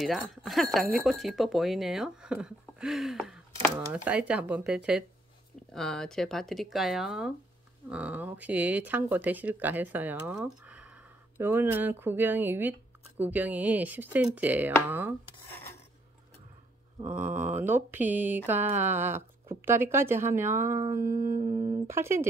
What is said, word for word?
장미꽃이 이뻐 보이네요. 어, 사이즈 한번 제, 어, 제 봐드릴까요? 어, 혹시 참고 되실까 해서요. 요거는 구경이, 윗 구경이 십 센티미터예요. 어, 높이가 굽다리까지 하면 팔 센티미터